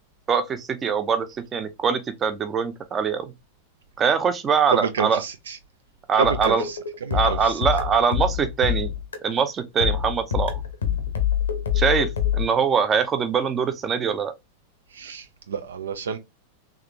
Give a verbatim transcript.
سواء في السيتي او بره السيتي، يعني الكواليتي بتاعت دي بروين كانت عاليه قوي. خلينا نخش بقى على كوبل كان في على السيتي. على كوبل كان في على, السيتي كمل على, كان في على لا السيتي. على المصري الثاني المصري الثاني محمد صلاح. شايف ان هو هياخد البالون دور السنه دي ولا لا؟ لا علشان